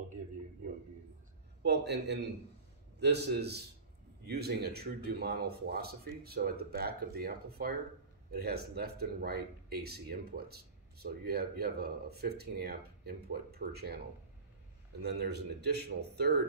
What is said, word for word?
give you your views. Well, and, and this is using a true Dumano philosophy. So at the back of the amplifier, it has left and right A C inputs. So you have you have a fifteen amp input per channel, and then there's an additional third